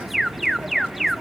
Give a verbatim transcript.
(no speech)